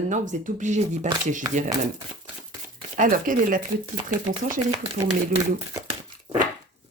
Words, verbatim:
Maintenant, vous êtes obligé d'y passer, je dirais même. Alors, quelle est la petite réponse, Angélique, pour mes loulous?